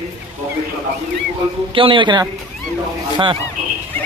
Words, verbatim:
কেউ নেই ওইখানে। হ্যাঁ